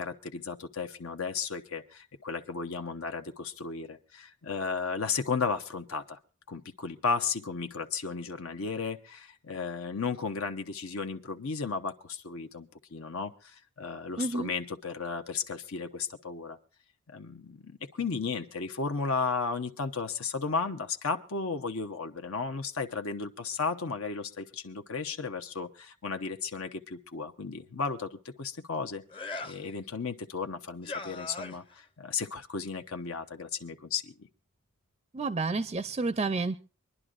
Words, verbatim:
caratterizzato te fino adesso e che è quella che vogliamo andare a decostruire. Uhm, la seconda va affrontata con piccoli passi, con micro azioni giornaliere, ehm, non con grandi decisioni improvvise, ma va costruita un pochino, no, uhm, lo Mh-mh. strumento per per scalfire questa paura. Ehm, e quindi niente, riformula ogni tanto la stessa domanda: "Scappo o voglio evolvere?" No, non stai tradendo il passato, magari lo stai facendo crescere verso una direzione che è più tua. Quindi valuta tutte queste cose e eventualmente torna a farmi sapere insomma, ehm, se qualcosina è cambiata grazie ai miei consigli. Va bene, sì, assolutamen